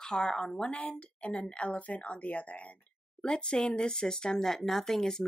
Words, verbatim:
car on one end and an elephant on the other end. Let's say in this system that nothing is